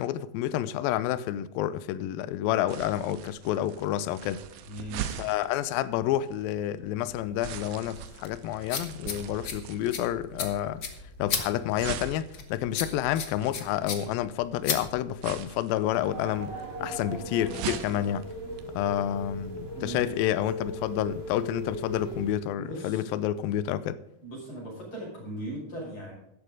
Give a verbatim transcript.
موجوده في الكمبيوتر مش هقدر اعملها في الكر... في ال- الورقه او القلم او الكشكول او الكراسه او كده. مم. فانا ساعات بروح ل... لمثلا ده لو انا في حاجات معينه، وبروح للكمبيوتر آه لو في حالات معينه تانية. لكن بشكل عام كمتعه او انا بفضل ايه، اعتقد بف- بفضل الورقه والقلم احسن بكتير كتير كمان يعني. آه... انت شايف ايه، او انت بتفضل، انت قلت ان انت بتفضل الكمبيوتر، فليه بص بتفضل الكمبيوتر او كده؟ بص انا بفضل الكمبيوتر يعني